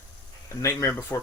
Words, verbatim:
Nightmare Before